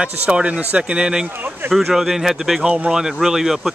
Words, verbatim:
Match started in the second inning. Boudreaux then had the big home run that really uh, put